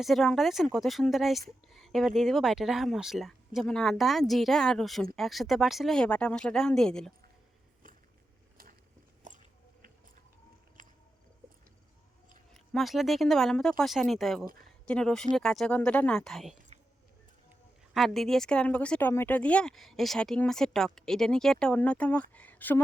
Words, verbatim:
গাছের রঙটা দেখছেন কত সুন্দর আসছে। এবার দিয়ে দেবো বাইটা রাখা মশলা, যেমন আদা, জিরা আর রসুন একসাথে বাটছিল, হে বাটা মশলাটা এখন দিয়ে দিল। মশলা দিয়ে কিন্তু ভালো মতো কষায় নিতে হবে, যেন রসুনের কাঁচা গন্ধটা না থাকে। আর দিদি আজকে রান্না করছে টমেটো দিয়ে এই শাইটিং মাছের টক। এটা নাকি একটা অন্যতম